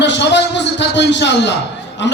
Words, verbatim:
আমরা সবাই উপস্থিত থাকবো ইনশাআল্লাহ।